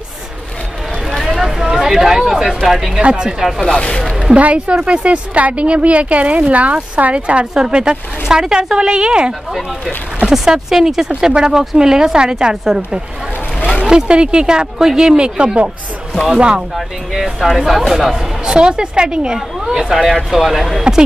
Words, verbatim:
इसकी ढाई सौ से स्टार्टिंग है, साढ़े चार सौ लास्ट। ढाई सौ रुपए से स्टार्टिंग है भैया कह रहे हैं, लास्ट साढ़े चार सौ रुपए तक। साढ़े चार सौ वाला ये है सबसे नीचे। अच्छा, सबसे नीचे सबसे बड़ा बॉक्स मिलेगा साढ़े चार सौ रुपए। तो इस तरीके का आपको ये मेकअप बॉक्स, वाव, स्टार्टिंग है साढ़े सात सौ लास्ट। सौ से स्टार्टिंग है, ये साढ़े आठ सौ वाला है। अच्छा,